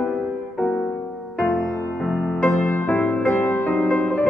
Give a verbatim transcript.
(no speech)